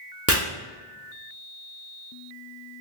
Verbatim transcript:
(no speech)